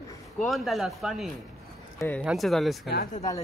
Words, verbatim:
कोण झालं स्पानी ह्यांचं झालंस का?